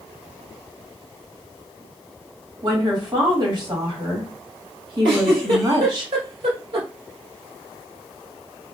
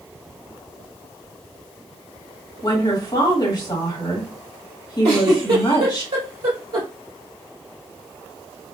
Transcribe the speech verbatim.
When her father saw her, he was much